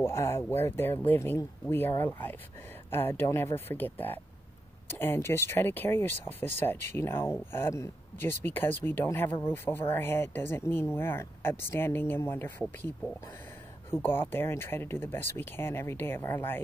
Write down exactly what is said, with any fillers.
uh, where they're living, we are alive. Uh, don't ever forget that. And just try to carry yourself as such, you know. Um, just because we don't have a roof over our head doesn't mean we aren't upstanding and wonderful people who go out there and try to do the best we can every day of our life.